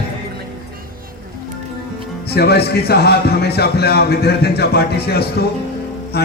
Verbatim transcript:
शाबासकीचा हात हमेशा आपल्या विद्यार्थ्यांच्या पाठीशी असतो.